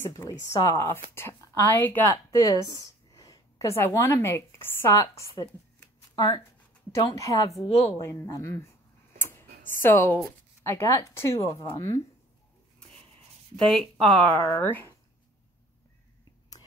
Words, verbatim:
Impossibly soft. I got this because I want to make socks that aren't don't have wool in them. So I got two of them. They are